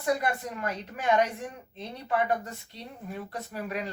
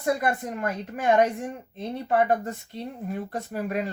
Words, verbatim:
cell carcinema, it may arise in any part of the skin mucous membrane